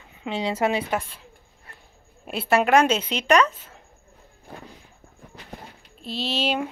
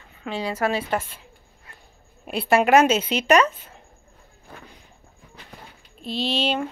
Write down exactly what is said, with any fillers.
Miren, son estas. Están grandecitas. Y